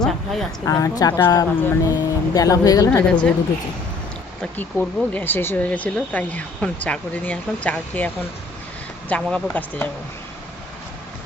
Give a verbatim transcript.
আর চাটা মানে বেলা হয়ে গেল না, রোদ উঠেছে। তা কী করবো, গ্যাস শেষ হয়ে গেছিলো, তাই এখন চা করে নিয়ে আসলাম। চা খেয়ে এখন জামা কাপড় কাচতে যাবো।